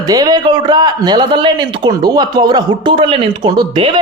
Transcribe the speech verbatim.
ದೇವೇಗೌಡರ ನೆಲದಲ್ಲೇ ನಿಂತ್ಕೊಂಡು ಅಥವಾ ಅವರ ಹುಟ್ಟೂರಲ್ಲೇ ನಿಂತ್ಕೊಂಡು ದೇವೇ